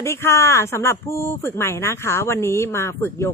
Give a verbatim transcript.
สวัสดีค่ะสำหรับผู้ฝึกใหม่นะคะวันนี้มาฝึกโย